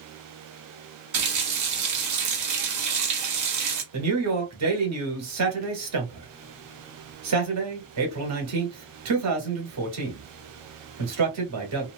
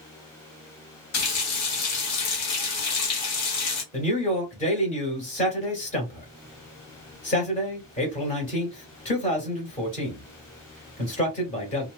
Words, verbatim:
The New York Daily News Saturday Stumper. Saturday, April nineteenth, two thousand fourteen. Constructed by Doug